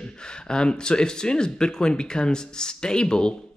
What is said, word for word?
Um, so as soon as Bitcoin becomes stable,